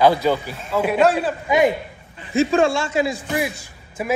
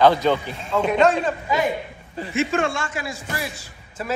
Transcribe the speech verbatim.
I was joking. Okay, no, you know, hey, he put a lock on his fridge.